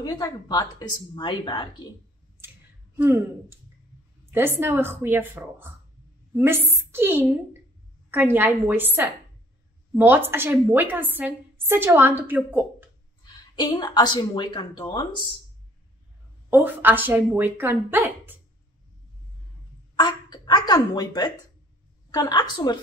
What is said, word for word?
Weet ek wat is my werkie? Hmm, dis nou 'n goeie vraag. Miskien kan jy mooi sing. Maats, as jy mooi kan sing, sit jou hand op jou kop. En as jy mooi kan dans? Of as jy mooi kan bid? Ek, ek kan mooi bid. Kan ek sommer